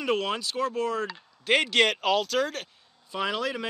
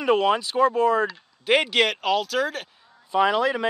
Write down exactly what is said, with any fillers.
to one. Scoreboard did get altered finally to make